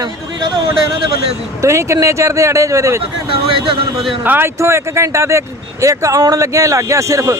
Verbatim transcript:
ਤੁਸੀਂ ਕਦੋਂ ਮੁੰਡੇ ਇਹਨਾਂ ਦੇ ਬੰਦੇ ਸੀ? ਤੁਸੀਂ ਕਿੰਨੇ ਚਿਰ ਦੇ ਅੜੇ ਜੋ ਇਹਦੇ ਵਿੱਚ? ਘੰਟਾ ਹੋ ਗਿਆ ਇੱਥੇ ਸਾਨੂੰ ਬਦੇ ਆ ਇੱਥੋਂ ਇੱਕ ਘੰਟਾ ਦੇ ਇੱਕ ਆਉਣ ਲੱਗਿਆ ਲੱਗ ਗਿਆ ਸਿਰਫ।